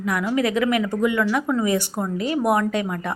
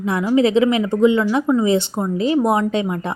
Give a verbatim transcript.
నాను మీ దగ్గర మినపగుళ్ళు ఉన్నా కొన్ని వేసుకోండి, బాగుంటాయి అన్నమాట.